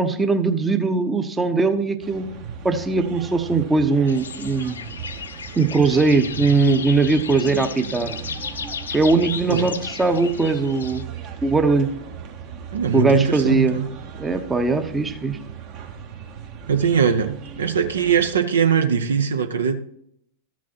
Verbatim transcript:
conseguiram deduzir o, o som dele e aquilo parecia como se fosse um coisa, um, um, um cruzeiro, um, um navio de cruzeiro a apitar. Foi o único dinossauro que estava o coisa, o, o barulho que o gajo fazia. É pá, já fiz, fiz. Assim, olha, esta aqui, esta aqui é mais difícil, acredito.